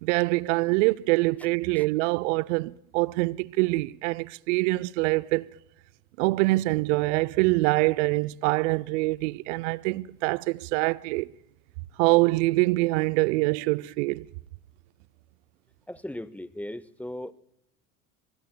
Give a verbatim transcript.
where we can live deliberately, love authent- authentically, and experience life with openness and joy. I feel lighter, inspired, and ready, and I think that's exactly how leaving behind a year should feel. Absolutely. Here is so